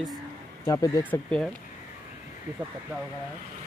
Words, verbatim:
यहाँ पे देख सकते हैं ये सब कचरा वगैरह है।